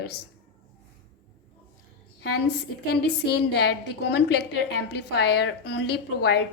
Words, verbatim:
Hence, it can be seen that the common collector amplifier only provides